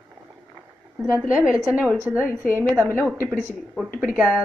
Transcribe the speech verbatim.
ഇതിനകത്തിൽ വെളിച്ചെണ്ണ ഒഴിച്ചത് ഈ സേമിയ തമ്മിൽ ഒട്ടിപ്പിടിച്ച് ഒട്ടിപ്പിടിക്കാതെ